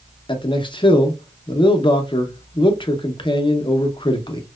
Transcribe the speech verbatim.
At the next hill, the little doctor looked her companion over critically.